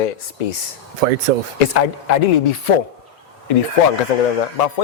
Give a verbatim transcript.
space for itself. It's ideally before, before I'm getting but for